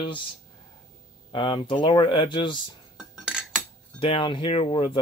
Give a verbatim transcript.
Um, the lower edges down here where the